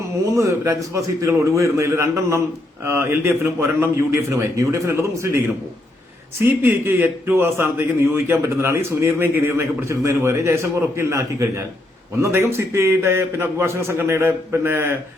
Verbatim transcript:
മൂന്ന് രാജ്യസഭാ സീറ്റുകൾ ഒഴിവ് വരുന്നതിൽ രണ്ടെണ്ണം എൽ ഡി എഫിനും ഒരെണ്ണം യു ഡി എഫിനുമായിരിക്കും. യു ഡി എഫിനുള്ളത് മുസ്ലിം ലീഗിനും പോകും. സി പി ഐക്ക് ഏറ്റവും ആ സ്ഥാനത്തേക്ക് നിയോഗിക്കാൻ പറ്റുന്നതാണ് ഈ സുനീറിനെയും കിനീറിനെയൊക്കെ പിടിച്ചിരുന്നതിന് പോലെ ജയശങ്കർ വക്കീലിനാക്കി കഴിഞ്ഞാൽ ഒന്ന് അദ്ദേഹം സി പി ഐയുടെ പിന്നെ അഭിഭാഷക സംഘടനയുടെ പിന്നെ